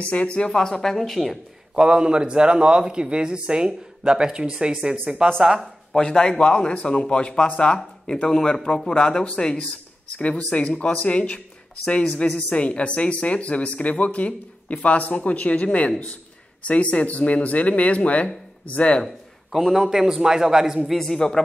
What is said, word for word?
seiscentos e eu faço uma perguntinha. Qual é o número de zero a nove que vezes cem dá pertinho de seiscentos sem passar? Pode dar igual, né? Só não pode passar. Então o número procurado é o seis. Escrevo seis no quociente. seis vezes cem é seiscentos, eu escrevo aqui e faço uma continha de menos. seiscentos menos ele mesmo é zero. Como não temos mais algarismo visível para